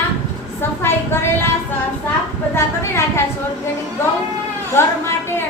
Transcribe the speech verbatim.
સફાઈ કરેલા સાફ બધા કરી નાખ્યા છે ઓર્ગેનિક ઘઉં ઘર માટે